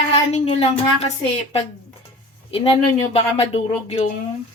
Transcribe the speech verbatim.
Hahanin nyo lang ha, kasi pag inano nyo, baka madurog yung